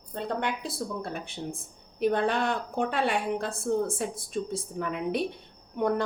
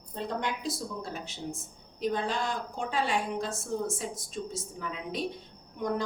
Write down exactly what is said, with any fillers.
Welcome back to శుభం collections. ఇవాళ quota lehengas sets చూపిస్తున్నానండి. మొన్న